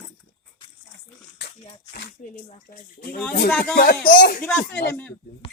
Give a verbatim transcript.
Di ba se le même.